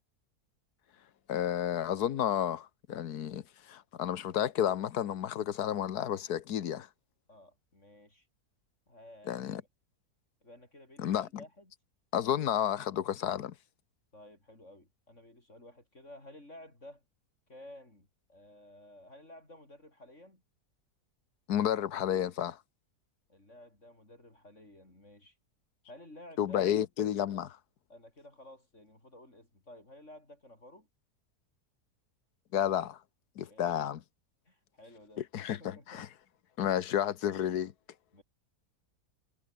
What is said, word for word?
آه، اظن آه، يعني انا مش متاكد عامه هم اخدوا كاس عالم ولا لا، بس اكيد يعني. اه ماشي. يعني ها. يبقى انا كده بقالي لا، سؤال واحد. اظن اه اخدوا كاس عالم. طيب حلو قوي، انا بقالي سؤال واحد كده. هل اللاعب ده كان آه هل اللاعب ده مدرب حاليا؟ مدرب حاليا فعلا. اللاعب ده مدرب حاليا ماشي. هل اللاعب شوف بقى ده، ايه، ابتدي جمع. انا كده خلاص يعني المفروض اقول اسم. طيب هل اللاعب ده كانافارو؟ جدع، جبتها يا عم. ماشي. حلو ده. ماشي، واحد صفر ليك.